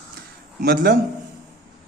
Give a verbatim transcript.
मतलब